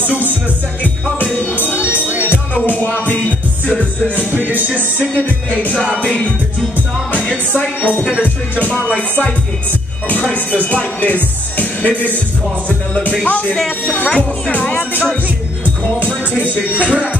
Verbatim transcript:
Zeus in the second coming. Y'all know who I be. Citizens, biggest shit sicker than H I V. In due time, my insight will penetrate your mind like psychics or Christ's likeness. And this is constant elevation, constant concentration, confrontation.